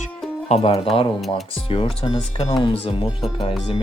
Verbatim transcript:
haberdar olmak istiyorsanız kanalımızı mutlaka izlemeyi